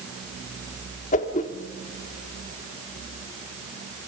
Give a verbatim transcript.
(no speech)